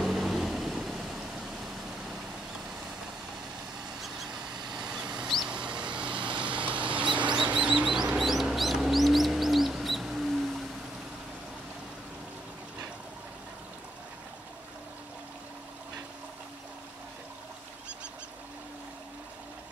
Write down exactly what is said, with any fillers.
(no speech)